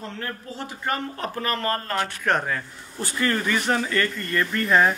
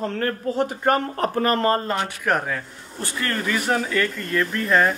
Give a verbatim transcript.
हमने बहुत कम अपना माल लॉन्च कर रहे हैं। उसकी रीज़न एक ये भी है